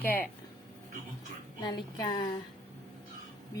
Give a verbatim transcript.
แกะนาฬิกา